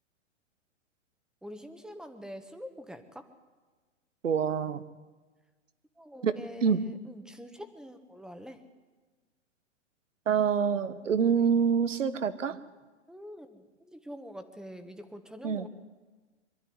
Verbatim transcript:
우리 심심한데 스무고개 할까? 좋아. 스무고개 음, 주제는 뭘로 할래? 어, 음식 할까? 음, 음식 좋은 것 같아. 이제 곧 저녁 먹을 응.